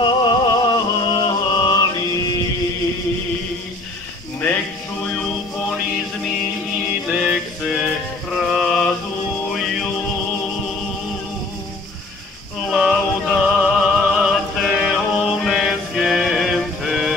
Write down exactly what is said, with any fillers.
Nek čuju ponizni i nek se raduju. Laudate